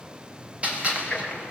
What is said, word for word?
(no speech)